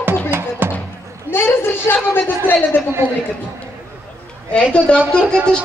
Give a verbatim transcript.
Публиката. Не разрешаваме да стреляте по публиката. Ето, докторката ще